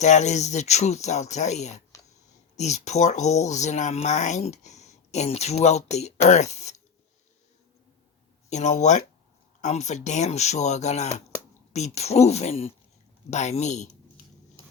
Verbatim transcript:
That is the truth, I'll tell you. These portholes in our mind and throughout the earth. You know what? I'm for damn sure gonna be proven by me.